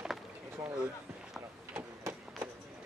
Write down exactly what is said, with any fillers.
轻松的。